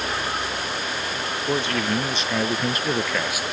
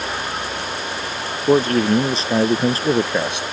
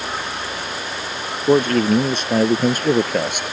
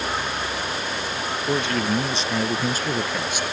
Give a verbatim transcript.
Words leaving English guide becomes overcast.